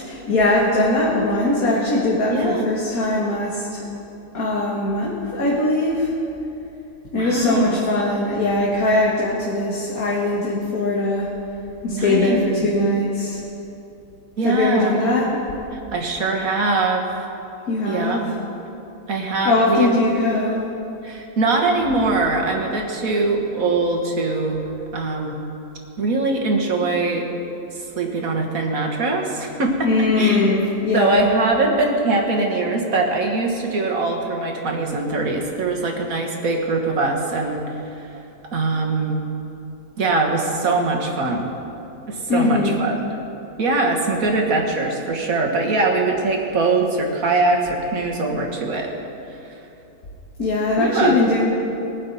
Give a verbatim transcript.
Yeah, I've done that once. I actually did that yeah. for the first time last um, month, I believe. It was so much fun. Yeah, I kayaked out to this island in Florida and stayed there for two nights. Yeah. Have you ever done that? I sure have. You have? Yeah. I have. How often do you go? Not anymore. I'm a bit too old to um, really enjoy sleeping on a thin mattress. mm, yeah. So I haven't been camping in years, but I used to do it all through my twenties and thirties. There was like a nice big group of us, and um, yeah, it was so much fun. So mm. much fun. Yeah, some good adventures for sure. But yeah, we would take boats or kayaks or canoes over to it. Yeah, I've actually been doing